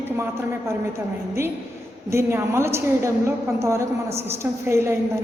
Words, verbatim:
మాత్రమే పరిమితమైంది. దీన్ని అమలు చేయడంలో కొంతవరకు మన సిస్టమ్ ఫెయిల్ అయిందని